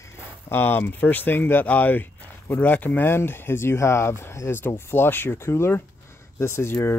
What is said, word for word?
Um, first thing that I would recommend is you have is to flush your cooler. This is your